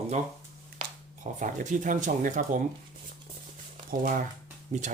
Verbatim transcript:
เนาะขอฝากเอฟซีทางช่องนะครับผมเพราะว่ามี